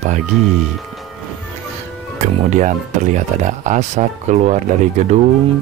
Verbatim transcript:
pagi. Kemudian terlihat ada asap keluar dari gedung.